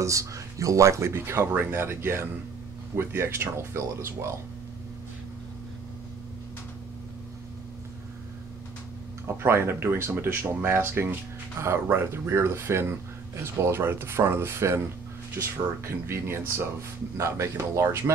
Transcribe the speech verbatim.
you'll likely be covering that again with the external fillet as well. I'll probably end up doing some additional masking uh, right at the rear of the fin as well as right at the front of the fin, just for convenience of not making a large mess.